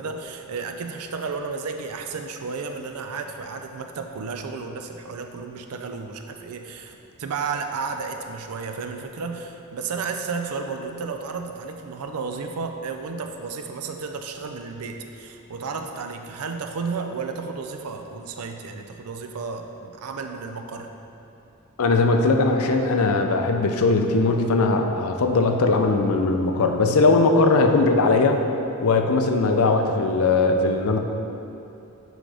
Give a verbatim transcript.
اكيد هشتغل وانا مزاجي احسن شويه من ان انا قاعد في قعده مكتب كلها شغل والناس اللي حواليا كلهم بيشتغلوا ومش عارف ايه، تبقى على قاعده اتم شويه، فاهم الفكره؟ بس انا عايز اسالك سؤال برضه، انت لو اتعرضت عليك النهارده وظيفه وانت في وظيفه مثلا تقدر تشتغل من البيت واتعرضت عليك، هل تاخدها ولا تاخد وظيفه اون سايت، يعني تاخد وظيفه عمل من المقر؟ انا زي ما قلت لك، انا عشان انا بحب الشغل التيم ورك، فانا ه- هفضل اكتر العمل من من المقر. بس لو المقر هيكون بعيد عليا وهيكون مثلا هيضيع وقت في ال- في ان انا